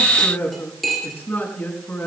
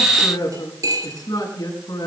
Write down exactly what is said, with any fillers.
forever. It's not yet forever.